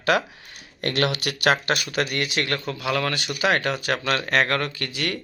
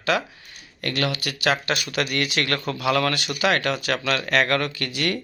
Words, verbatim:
টা এগুলো হচ্ছে চারটা সুতা দিয়েছি, এগুলো খুব ভালো মানের সুতা। এটা হচ্ছে আপনার এগারো কেজি